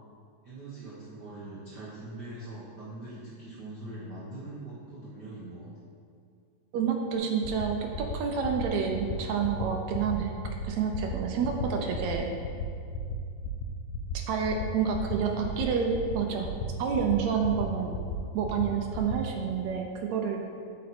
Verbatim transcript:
에너지 같은 거를 잘 분배해서 남들이 듣기 좋은 소리를 만드는 것도 능력인 것 같아. 음악도 진짜 똑똑한 사람들이 잘하는 것 같긴 하네. 그렇게 생각해보면 생각보다 되게 잘, 뭔가 그 여- 악기를, 맞아. 잘 연주하는 거는 뭐 많이 연습하면 할 수 있는데, 그거를